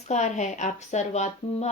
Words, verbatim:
नमस्कार है, आप सर्वात्मा